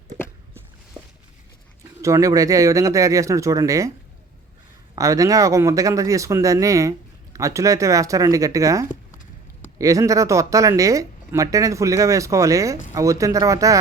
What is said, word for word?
చూడండి ఇప్పుడైతే ఏ విధంగా తయారు చేస్తున్నాడు చూడండి. ఆ విధంగా ఒక ముద్ద కింద తీసుకుని దాన్ని అచ్చులో అయితే వేస్తారండి. గట్టిగా వేసిన తర్వాత ఒత్తాలండి. మట్టి అనేది ఫుల్గా వేసుకోవాలి. ఆ ఒత్తిన తర్వాత